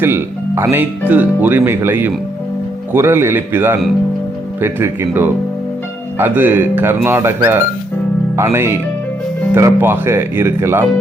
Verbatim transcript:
அனைத்து உரிமைகளையும் குரல் எழுப்பிதான் பெற்றிருக்கின்றோம். அது கர்நாடக அணை திறப்பாக இருக்கலாம்,